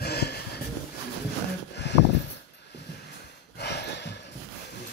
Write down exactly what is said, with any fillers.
(no speech)